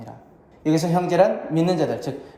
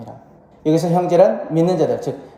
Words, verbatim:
이것은 형제란 믿는 자들, 즉